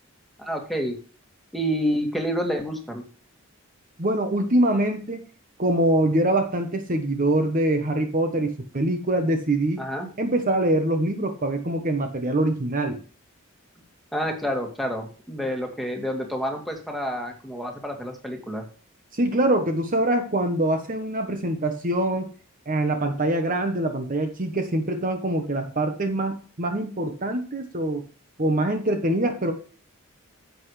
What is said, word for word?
Ah, ok. ¿Y qué libros le gustan? Bueno, últimamente, como yo era bastante seguidor de Harry Potter y sus películas, decidí Ajá. empezar a leer los libros para ver como que el material original. Ah, claro, claro. De lo que, de donde tomaron pues para, como base para hacer las películas. Sí, claro, que tú sabrás cuando hacen una presentación en la pantalla grande, en la pantalla chica, siempre toman como que las partes más, más importantes o, o más entretenidas, pero